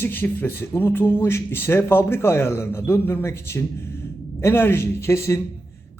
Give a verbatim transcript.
şifresi unutulmuş ise fabrika ayarlarına döndürmek için enerjiyi kesin,